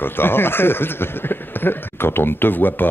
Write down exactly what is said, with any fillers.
Quand on ne te voit pas